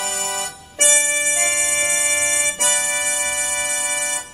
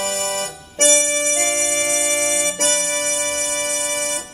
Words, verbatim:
(no speech)